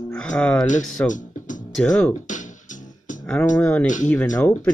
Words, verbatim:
Oh, it looks so dope. I don't want to even open